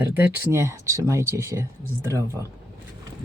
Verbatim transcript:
serdecznie, trzymajcie się zdrowo.